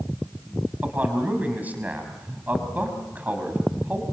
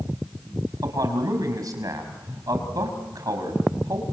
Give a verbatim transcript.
Upon removing the snap, a buck-colored pulp